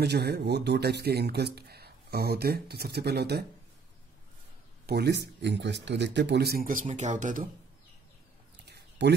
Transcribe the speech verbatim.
में जो है वो दो टाइप्स के इंक्वेस्ट होते हैं। तो सबसे पहले होता है पुलिस इंक्वेस्ट। तो देखते हैं पुलिस इंक्वेस्ट में क्या होता है। तो पुलिस